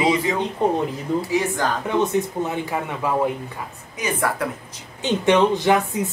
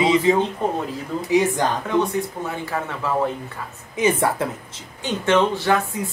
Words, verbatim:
e colorido. Exato. Pra vocês pularem carnaval aí em casa. Exatamente. Então já se